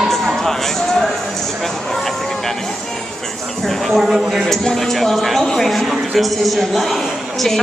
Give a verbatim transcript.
Performing their twenty twelve program, This Is Your Life.